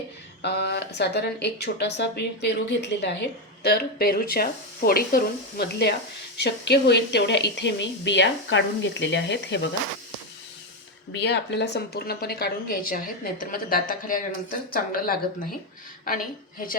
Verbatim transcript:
साधारण एक छोटासा मी पेरू घेतलेला आहे। तर पेरूच्या फोडी करून मधल्या शक्य होईल तेवढ्या इथे मी बिया काढून घेतलेल्या आहेत। हे बघा, बिया आपल्याला संपूर्णपणे काढून घ्यायच्या आहेत, नाहीतर मग दाताखाली आल्यानंतर चांगलं लागत नाही। आणि ह्याच्या